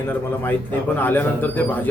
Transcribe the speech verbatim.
मला माहित नाही, पण आल्यानंतर ते भाजी